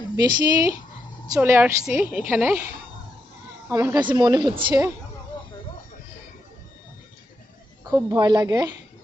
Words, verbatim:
বেশি চলে আসছি এখানে আমার কাছে মনে হচ্ছে, খুব ভয় লাগে।